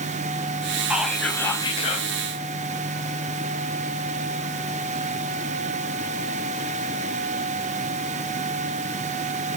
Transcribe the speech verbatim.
Angebracht.